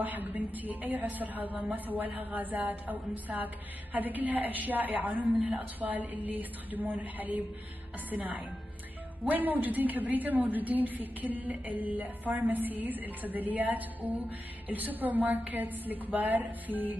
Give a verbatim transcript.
حق بنتي أي عسر هذا ما سوى لها غازات أو إمساك، هذه كلها أشياء يعانون منها الأطفال اللي يستخدمون الحليب الصناعي. وين موجودين كبريتا؟ موجودين في كل الفارماسيز، الصيدليات والسوبر ماركتس الكبار في